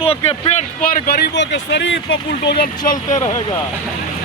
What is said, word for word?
के पेट पर, गरीबों के शरीर पर बुलडोजर चलते रहेगा।